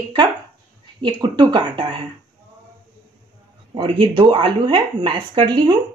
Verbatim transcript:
एक कप ये कुट्टू का आटा है और ये दो आलू है, मैश कर ली हूँ।